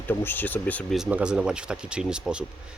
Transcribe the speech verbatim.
To musicie sobie sobie zmagazynować w taki czy inny sposób.